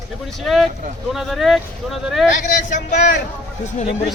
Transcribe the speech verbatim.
एकोणीसशे एक दोन हजार एक दोन हजार एक शंभर